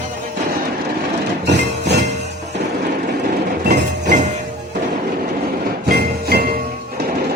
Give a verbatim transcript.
(no speech)